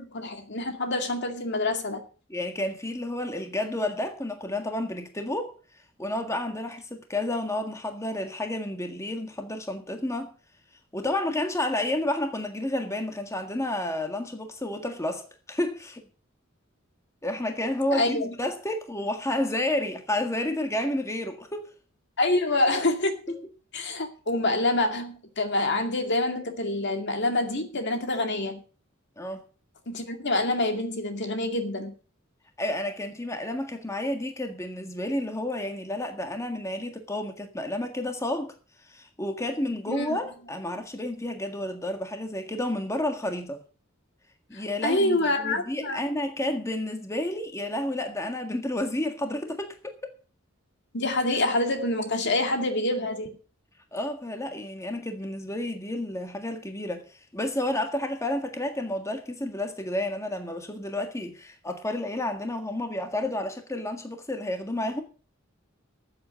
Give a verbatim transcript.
كنا حاجة ان احنا نحضر الشنطة ليلة المدرسة ده. يعني كان في اللي هو الجدول ده كنا كلنا طبعا بنكتبه، ونقعد بقى عندنا حصة كذا ونقعد نحضر الحاجة من بالليل ونحضر شنطتنا. وطبعا ما كانش على ايامنا بقى، احنا كنا جيل غلبان، ما كانش عندنا لانش بوكس ووتر فلاسك احنا كان هو كيس ايوه بلاستيك، وحذاري حذاري ترجعي من غيره ايوه ومقلمة. كان عندي دايما كانت المقلمة دي كان انا كده غنية. اه انت بنتي مقلمة يا بنتي، ده انت غنية جدا. ايوه، انا كان في مقلمه كانت معايا، دي كانت بالنسبه لي اللي هو يعني لا لا ده انا من عيله القوم. كانت مقلمه كده صاج، وكانت من جوه مم. ما اعرفش باين فيها جدول الضرب حاجه زي كده، ومن بره الخريطه. يا ايوه لهوي، دي عارفة. انا كانت بالنسبه لي يا لهوي، لا ده انا بنت الوزير حضرتك دي حقيقة حضرتك، ما كانش اي حد بيجيبها دي. اه، فلا يعني انا كانت بالنسبه لي دي الحاجه الكبيره. بس هو انا اكتر حاجه فعلا فاكراها كان موضوع الكيس البلاستيك ده. يعني انا لما بشوف دلوقتي اطفال العيله عندنا وهم بيعترضوا على شكل اللانش بوكس اللي هياخدوه معاهم،